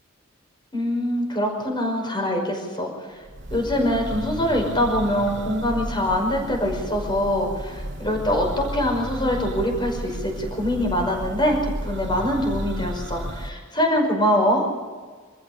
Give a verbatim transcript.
음, 그렇구나. 잘 알겠어. 요즘에 좀 소설을 읽다 보면 공감이 잘 안 될 때가 있어서 이럴 때 어떻게 하면 소설에 더 몰입할 수 있을지 고민이 많았는데 덕분에 많은 도움이 되었어. 설명 고마워.